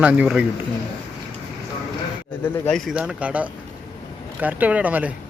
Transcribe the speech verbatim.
അഞ്ഞൂറ് രൂപ കിട്ടും. ഇല്ലല്ലേ ഗൈസ്, ഇതാണ് കട. കറക്റ്റ് എവിടെ ഇടമല്ലേ?